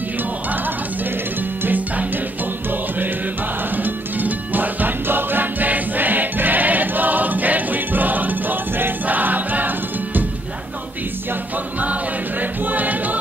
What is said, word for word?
Está en el fondo del mar, guardando grandes secretos que muy pronto se sabrán. Las noticias han formado el revuelo.